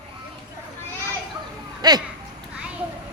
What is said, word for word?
Eh